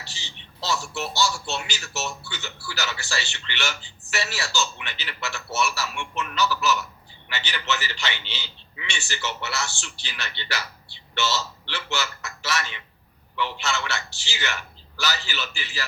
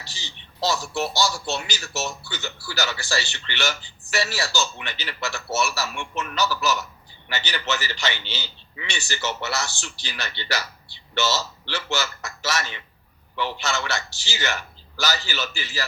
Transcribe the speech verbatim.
ที่ออตโกออตโกมีตโกคือคือแต่เราก็ใส่ชุดคลีเลอร์เส้นเนี่ยตัวกูในกินปลาตะกอแล้วแต่มือพ่นนอกตะปลอบอ่ะในกินปลาที่ไทยนี้มีสิ่งก่อปลาสุกินในกินอ่ะดอเลือกว่าอักล้าเนี่ยเราพาเราได้ขี้อ่ะลายที่เราติดเลีย